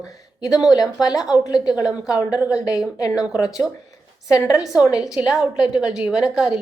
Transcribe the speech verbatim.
ഇതുമൂലം പല ഔട്ട്ലെറ്റുകളും കൗണ്ടറുകളുടെയും എണ്ണം കുറച്ചു. സെൻട്രൽ സോണിൽ ചില ഔട്ട്ലെറ്റുകൾ ജീവനക്കാരിൽ